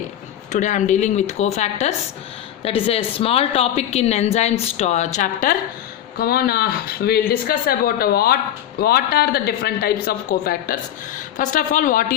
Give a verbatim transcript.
Today I am dealing with cofactors. That is a small topic in enzymes chapter. Come on, uh, we will discuss about uh, what what are the different types of cofactors. First of all, what is